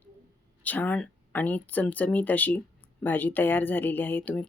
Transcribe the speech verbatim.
छान आणि चमचमीत अशी भाजी तयार झालेली आहे. तुम्ही